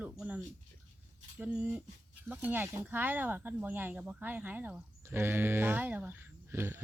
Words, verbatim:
ลูกมันนั่นจนบักใหญ่จนคล้ายแล้วว่ะขั้นบ่ใหญ่กับบ่คล้ายหายแล้วว่ะคล้ายแล้วว่ะ